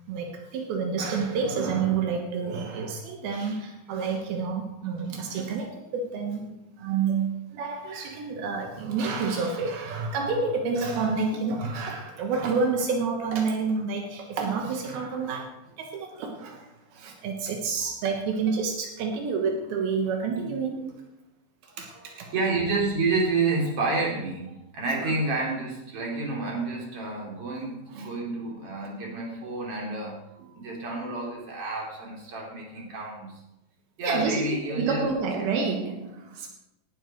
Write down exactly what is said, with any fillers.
like people in distant places and you would like to you see them or like you know mm, stay connected with them and that means you can uh, you make use of it. Completely depends upon like you know what you are missing out on them. Like if you're not missing out on that, definitely it's it's like you can just continue with the way you are continuing. Yeah, you just you just you inspired me, and I think I'm just like you know I'm just uh, going going to uh, get my phone and uh, just download all these apps and start making accounts. Yeah, Yeah, just maybe you pick up just on that, right?